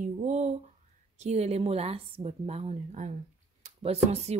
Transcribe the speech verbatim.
sirop qui est les molasses but marron I don't know but son sirop